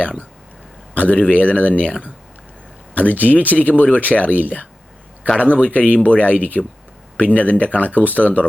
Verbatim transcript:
ആണ്. അതൊരു വേദന തന്നെയാണ്. അത് ജീവിച്ചിരിക്കുമ്പോൾ ഒരുപക്ഷെ അറിയില്ല, കടന്നു പോയി കഴിയുമ്പോഴായിരിക്കും പിന്നെ അതിൻ്റെ കണക്ക് പുസ്തകം തുറക്കും.